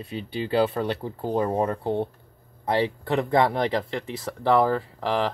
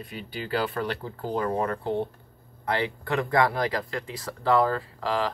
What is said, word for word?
if you do go for liquid cool or water cool. I could have gotten like a fifty dollar uh,